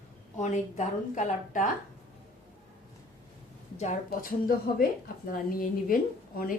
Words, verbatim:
অনেক দারুণ কালারটা, যার পছন্দ হবে আপনারা নিয়ে নেবেন। অনেক